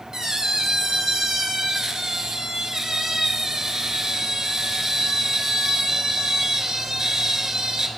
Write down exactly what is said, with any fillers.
(no speech)